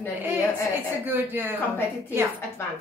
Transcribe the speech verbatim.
It's, it's a good um, competitive yeah. advantage.